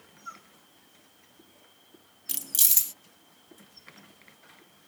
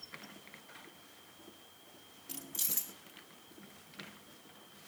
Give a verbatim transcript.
(no speech)